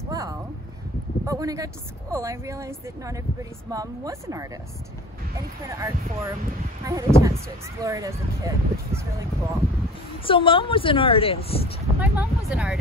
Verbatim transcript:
well. But when I got to school, I realized that not everybody's mom was an artist. Any kind of art form, I had a chance to explore it as a kid, which was really cool. So mom was an artist? My mom was an artist.